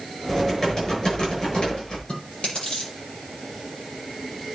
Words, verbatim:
(no speech)